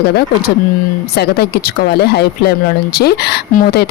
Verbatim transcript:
కదా కొంచెం సెగ తగ్గించుకోవాలి హై ఫ్లేమ్లో నుంచి. మూత